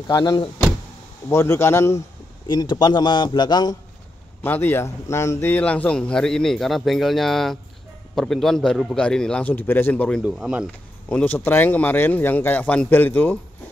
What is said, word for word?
kanan, bordir kanan ini depan sama belakang mati ya. Nanti langsung hari ini karena bengkelnya perpintuan baru buka hari ini, langsung diberesin power window, aman. Untuk setreng kemarin yang kayak fan belt itu